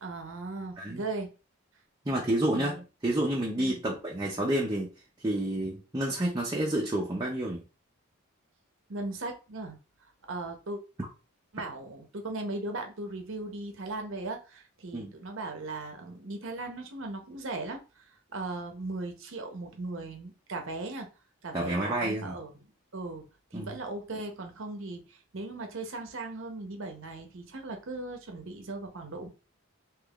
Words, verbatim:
À, Đấy. ghê. Nhưng mà thí dụ nhá, Ừm. thí dụ như mình đi tập bảy ngày sáu đêm thì thì ngân sách nó sẽ dự trù khoảng bao nhiêu nhỉ? Ngân sách á, ờ, tôi bảo tôi có nghe mấy đứa bạn tôi review đi Thái Lan về á, thì Ừm. tụi nó bảo là đi Thái Lan nói chung là nó cũng rẻ lắm. Ờ, mười triệu một người cả vé nha, cả Cả vé vé máy vào bay lẫn cả á hả? ở. Ừ, thì vẫn Ừm. là OK, còn không thì nếu như mà chơi sang sang hơn mình đi bảy ngày thì chắc là cứ chuẩn bị rơi vào khoảng độ